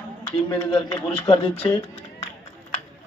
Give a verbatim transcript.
Team ম্যানেজারকে পুরস্কার দিচ্ছে।